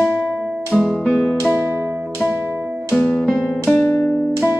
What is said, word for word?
(no speech)